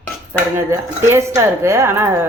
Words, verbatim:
பாருங்க, இது டேஸ்ட்டாக இருக்குது. ஆனால்